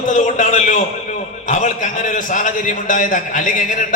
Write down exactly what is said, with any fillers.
കൊണ്ടാണല്ലോ അവൾക്ക് അങ്ങനെ ഒരു സാഹചര്യം ഉണ്ടായത്. അല്ലെങ്കിൽ എങ്ങനെ